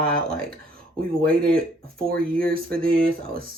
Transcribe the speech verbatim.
Like, we waited four years for this. I was